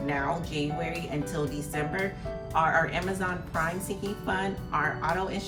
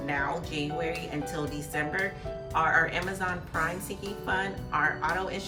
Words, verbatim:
now, January until December, are our Amazon Prime Sinking Fund, our auto insurance